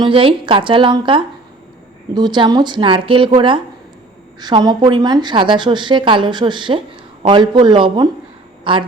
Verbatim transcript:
অনুযায়ী কাঁচা লঙ্কা, দু চামচ নারকেল কোড়া, সমপরিমাণ সাদা সর্ষে, কালো সর্ষে, অল্প লবণ আর